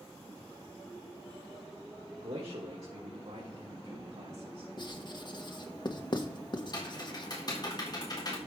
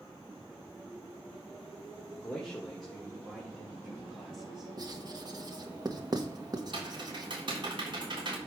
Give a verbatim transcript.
Glacial lakes may be divided into three classes.